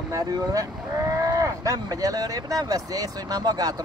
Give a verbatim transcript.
Merülve. Nem megy előrébb, nem veszi észre, hogy már magától